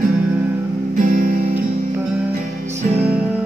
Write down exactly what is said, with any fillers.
(no speech)